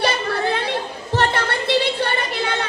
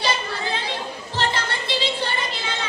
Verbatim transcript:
मराठी पोटा मंदी में छोड़ा केला